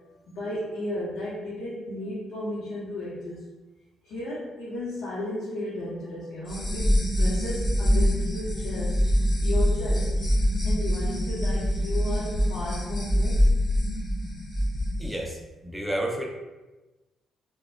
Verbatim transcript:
by air that didn't need permission to exist. Here, even silence feels dangerous, you know. It presses against your chest, your chest, and reminds you that you are far from home. Yes. Do you ever feel